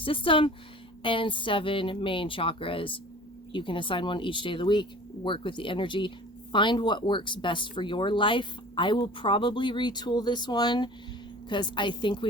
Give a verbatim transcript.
system, and seven main chakras. You can assign one each day of the week, work with the energy, find what works best for your life. I will probably retool this one because I think we